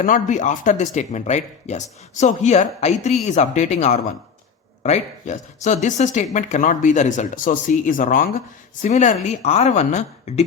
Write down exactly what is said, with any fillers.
cannot be after this statement, right? Yes. So here I three is updating R one, right? Yes. So this statement cannot be the result. So C is wrong. Similarly, R one